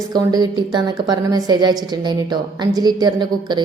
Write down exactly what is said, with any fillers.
Discount കിട്ടിത്താന്നൊക്കെ പറഞ്ഞ് message അയച്ചിട്ടുണ്ടായിന് കേട്ടോ. അഞ്ച് ലിറ്ററിന്റെ കുക്കർ